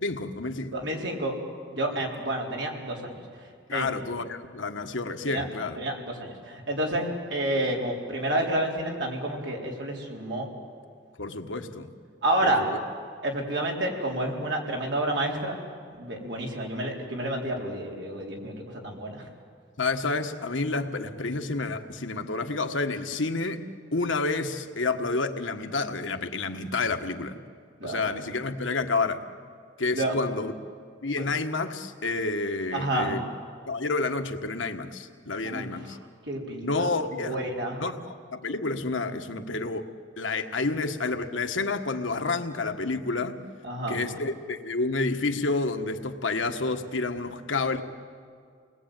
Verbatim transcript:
Cinco, dos mil cinco. dos mil cinco, yo, eh, bueno, tenía dos años. Claro, tú habías nacido recién, tenía, claro. Tenía dos años. Entonces, eh, como primera vez que la veo en cine, también como que eso le sumó. Por supuesto. Ahora, efectivamente, como es una tremenda obra maestra, buenísima, yo me, yo me levanté y aplaudí, digo, Dios mío, qué cosa tan buena. ¿Sabes? ¿Sabes? A mí la, la experiencia cinematográfica, o sea, en el cine, una vez he aplaudido en la mitad de la, en la, mitad de la película. O sea, ni siquiera me esperé que acabara. Que es claro. Cuando vi en IMAX, eh, eh, Caballero de la Noche, pero en IMAX. La vi en IMAX. Qué película no, buena. No, la película es una, es una pero la, hay una, la, la escena cuando arranca la película, ajá, que es de, de, de un edificio donde estos payasos tiran unos cables